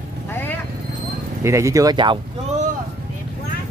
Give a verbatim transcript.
Chị này chứ chưa có chồng. Chưa.